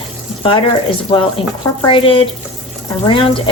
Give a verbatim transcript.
butter is well incorporated around